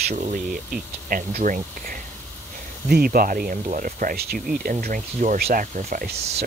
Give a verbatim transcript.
actually eat and drink the body and blood of Christ. You eat and drink your sacrifice. So